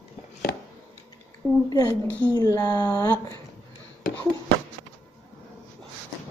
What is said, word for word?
Udah gila. Huh.